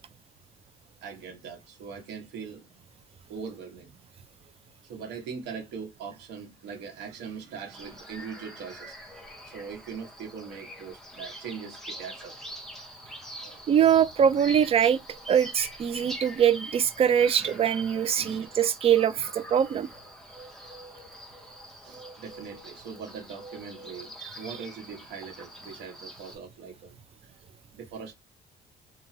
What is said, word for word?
I get that. So I can feel overwhelming. So, but I think collective action, like uh, action, starts with individual choices. So, if enough people make those that changes, it adds up. You're probably right. It's easy to get discouraged when you see the scale of the problem. Definitely. So, but the documentary, what else did it highlighted besides the cause of like uh, deforestation?